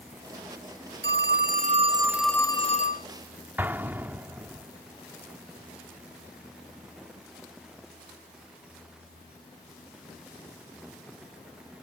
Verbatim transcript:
(no speech)